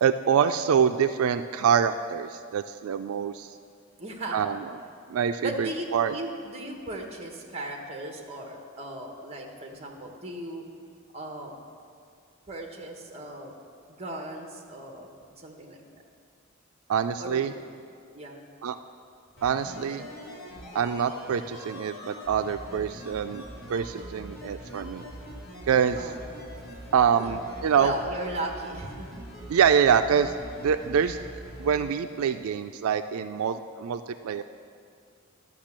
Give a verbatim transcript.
And also different characters. That's the most Yeah. um my But do favorite you part. you do you purchase characters or uh like for example, do you um purchase uh guns or something like that? Honestly, Or yeah. uh, honestly, I'm not purchasing it, but other person purchasing it for me. Cause um you know Well, you're lucky. yeah yeah yeah. Cause there, there's when we play games like in mul- multiplayer.